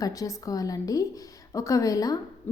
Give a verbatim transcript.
Cut చేసుకోవాలండి. ఒకవేళ